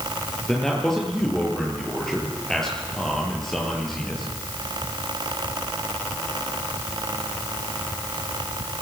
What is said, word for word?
"Then that wasn't you over in the orchard?" asked Tom in some uneasiness.